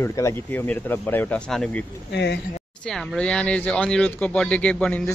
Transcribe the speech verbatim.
हरूका लागि थियो मेरो तर्फबाट एउटा सानो गिफ्ट। ए चाहिँ हाम्रो यहाँनिर चाहिँ अनिरुद्धको बर्थडे केक बनिँदैछ।